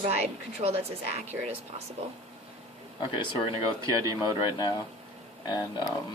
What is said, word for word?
provide control that's as accurate as possible. Okay, so we're going to go with P I D mode right now, and um,